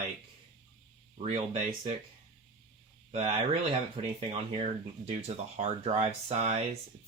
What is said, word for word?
like real basic. But I really haven't put anything on here due to the hard drive size. It's